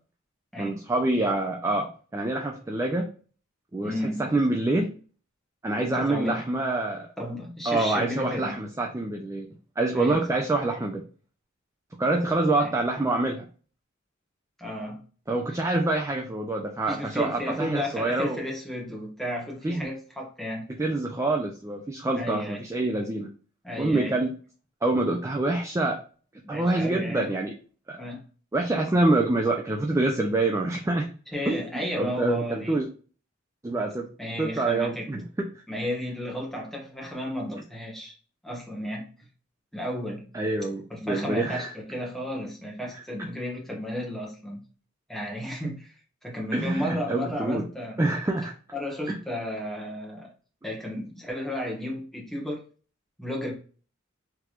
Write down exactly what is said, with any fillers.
يعني صحابي اه آه، كان عندي لحمه في الثلاجه، وصحيت الساعه امم اتنين بالليل. انا عايز عايز اعمل تعمل لحمه. طب اه، شيف عايز اشوح شربيني لحمه كده. الساعه اتنين بالليل، عايز والله كنت عايز اشوح لحمه بجد. فقررت خلاص بقى اقطع اللحمه واعملها. اه فما كنتش عارف بقى اي حاجه في الموضوع ده، في في في فقطعت المفروض حاجات بقى خ- صغيره. فلفل اسود وبتاع، المفروض في ومفيش حاجات تتحط يعني. ديتيلز خالص، مفيش خلطه ايوه اصلا، ايوه مفيش اي لذينه. ايوه المهم ايوه كلت. اول ما دقتها وحشه، كانت طعمها وحش وحشة أوي جدا يعني. يعني. آه. وحشه، حاسس انها ما- ما- كان المفروض تتغسل باين ولا مش عارف. شيء- ايوه ما قمت هو ما ما هو دي. اكلتوش بقى، سبت ما هي دي سبت على خ- ما جنب. ك- ما هي دي الغلطة عملتها في الفراخ، اللي أنا ما نضفتهاش أصلا يعني الأول. ايوه، ب- والفرخة ما بجد. ينفعش تبقى كده خالص، ما ينفعش ت- ممكن يجيب لك سالمونيلا أصلا يعني. فكان في مرة ايوه، مرة كنت تموت. عملت، مرة شفت آه، كان صاحبي تبع يوتيوب يوتيوبر بلوجر